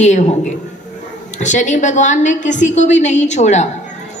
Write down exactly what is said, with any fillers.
ये होंगे। शनि भगवान ने किसी को भी नहीं छोड़ा।